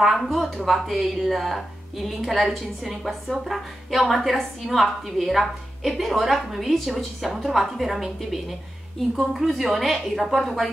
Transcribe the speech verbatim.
Tango, trovate il, il link alla recensione qua sopra, è un materassino Activera e per ora, come vi dicevo, ci siamo trovati veramente bene. In conclusione, il rapporto qualità